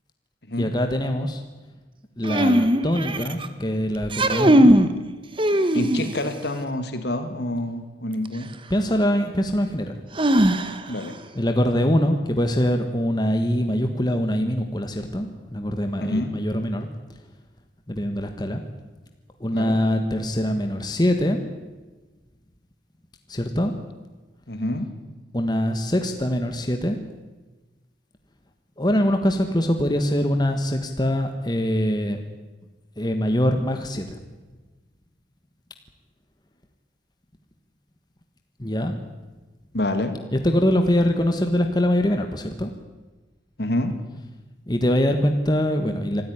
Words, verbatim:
Y acá tenemos la tónica, que es la que... ¿En qué escala estamos situados o, o ninguna? Piénsalo, piénsalo en general. Vale. El acorde uno, que puede ser una I mayúscula o una I minúscula, ¿cierto? Un acorde ma uh-huh. mayor o menor, dependiendo de la escala. Una tercera menor siete, ¿cierto? Uh-huh. Una sexta menor siete. O en algunos casos incluso podría ser una sexta eh, eh, mayor más siete. ¿Ya? Vale. Y este acorde los voy a reconocer de la escala mayor y menor, por cierto. Uh-huh. Y te vas a dar cuenta, bueno, y la